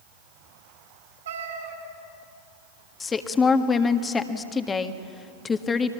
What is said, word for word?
Six more women sentenced today to thirty